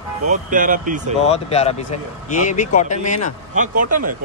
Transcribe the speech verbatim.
बहुत प्यारा पीस है, बहुत प्यारा पीस है। ये भी कॉटन में है ना? हाँ कॉटन है।